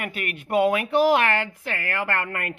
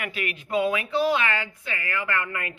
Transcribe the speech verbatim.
Vintage Bullwinkle, I'd say about nineteen